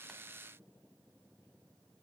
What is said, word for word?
(no speech)